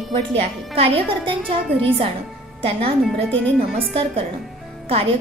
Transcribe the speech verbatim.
एकवटले आहे. कार्यकर्त्यांच्या घरी जाणं, त्यांना नम्रतेने नमस्कार करणं, कार्य